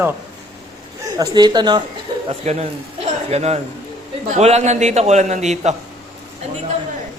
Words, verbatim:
No. Tapos dito, no? Tapos ganun. Tapos ganun. Kulang nandito, kulang nandito. Andito ka.